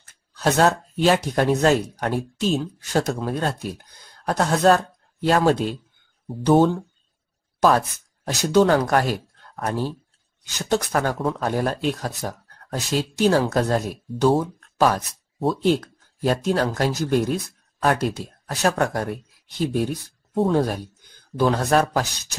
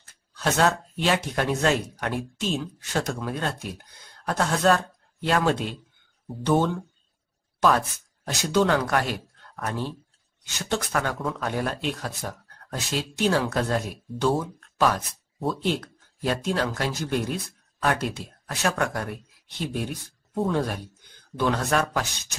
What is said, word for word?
हजार या ठिकाणी जाईल आणि तीन शतक मध्ये राहतील. आता हजार यामध्ये दोन पाच असे दोन अंक आहेत आणि शतक स्थानाकडून आलेला एक हजार असे तीन अंक झाले. दोन पाच व एक या तीन अंकांची बेरीज आठ येते. अशा प्रकारे ही बेरीज पूर्ण झाली. दोन हजार पाचशे